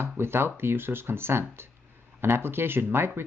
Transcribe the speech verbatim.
without the user's consent. An application might require